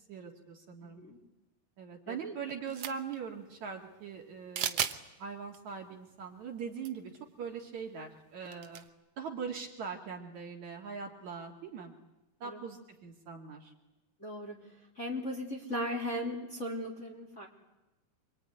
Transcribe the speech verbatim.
yaratıyor sanırım. Hımm. Evet, ben hep böyle gözlemliyorum dışarıdaki, eee, hayvan sahibi insanları. Dediğin gibi çok böyle şeyler, eee, daha barışıklar kendileriyle, hayatla, değil mi? Daha Doğru. pozitif insanlar. Doğru. Hem pozitifler hem sorumluluklarını fark